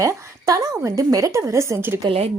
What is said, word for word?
தனா வந்து மிரட்ட வர செஞ்சிருக்கல.